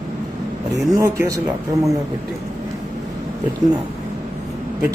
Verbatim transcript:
మరి ఎన్నో కేసులు అక్రమంగా పెట్టి పెట్టిన